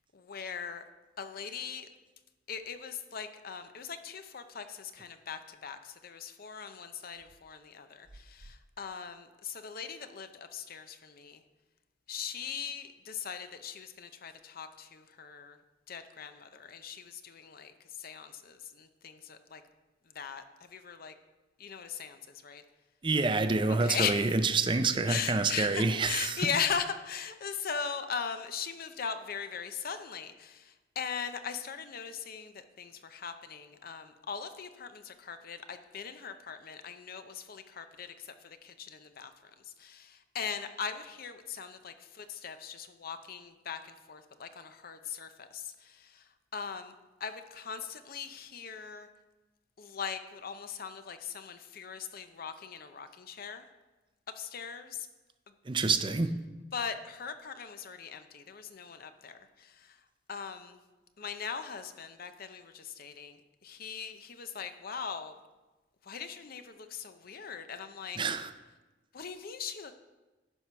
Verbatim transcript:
where a lady, it, it was like um, it was like two fourplexes kind of back to back. So there was four on one side and four on the other. Um, so the lady that lived upstairs from me, she decided that she was going to try to talk to her dead grandmother, and she was doing like seances and things like that. Have you ever like, you know what a seance is, right? Yeah, I do. That's okay. Really interesting. Kind of scary. Yeah. So um, she moved out very, very suddenly. And I started noticing that things were happening. Um, all of the apartments are carpeted. I'd been in her apartment. I know it was fully carpeted except for the kitchen and the bathrooms. And I would hear what sounded like footsteps just walking back and forth, but like on a hard surface. Um, I would constantly hear like what almost sounded like someone furiously rocking in a rocking chair upstairs. Interesting. But her apartment was already empty. There was no one up there. Um, my now husband, back then we were just dating, he, he was like, wow, why does your neighbor look so weird? And I'm like, what do you mean she look?